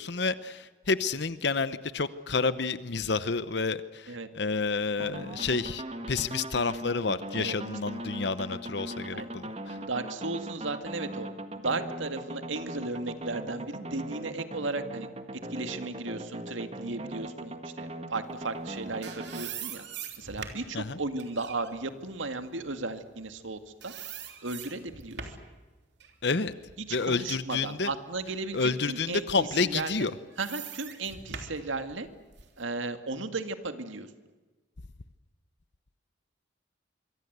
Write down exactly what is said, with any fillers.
ve hepsinin genellikle çok kara bir mizahı ve evet. e, şey pesimist tarafları var. Yaşadığından dünyadan ötürü olsa gerek bu. Dark Souls'un zaten evet o dark tarafına en güzel örneklerden biri. Dediğine ek olarak hani etkileşime giriyorsun, trade'leyebiliyorsun, işte farklı farklı şeyler yapabiliyorsun ya. Mesela birçok oyunda abi yapılmayan bir özellik yine Souls'ta öldürebiliyorsun. Evet. Hiç ve öldürdüğünde öldürdüğünde komple gidiyor. Tüm N P C'lerle e, onu da yapabiliyorsun.